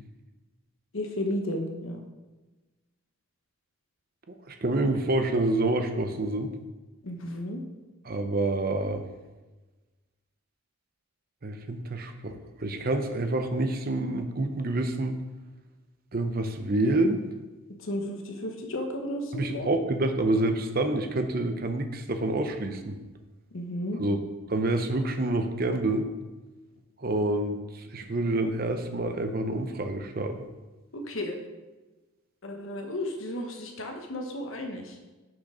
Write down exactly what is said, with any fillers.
Ephemeriden, ja. Ich kann mir irgendwie vorstellen, dass es Sommersprossen sind. Mhm. Aber bei Wintersport. Aber ich kann es einfach nicht so mit gutem Gewissen irgendwas wählen. So ein fünfzig fünfzig Joker oder so? Habe ich auch gedacht, aber selbst dann, ich könnte, kann nichts davon ausschließen. Mhm. Also dann wäre es wirklich nur noch Gamble. Und ich würde dann erstmal einfach eine Umfrage starten. Okay. Äh, uh, die sind noch sich gar nicht mal so einig.